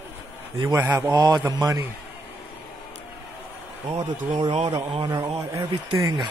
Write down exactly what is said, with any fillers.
You will have all the money, all the glory, all the honor, all everything.